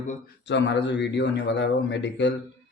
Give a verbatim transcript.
जो हमारा जो वीडियो होने वाला है वो मेडिकल